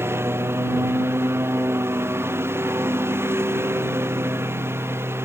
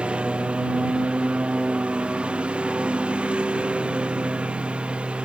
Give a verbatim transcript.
(no speech)